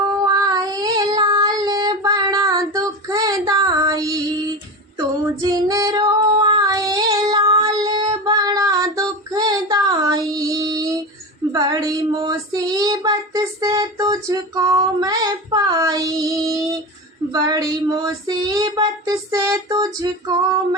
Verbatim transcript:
आए लाल बड़ा दुखदाई, तू जिन रो आए लाल बड़ा दुखदाई। बड़ी मुसीबत से तुझको मैं पाई, बड़ी मुसीबत से तुझको मैं